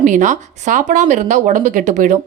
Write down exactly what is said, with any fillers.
மீனா சாப்பிடாம இருந்தால் உடம்பு கெட்டு போயிடும்.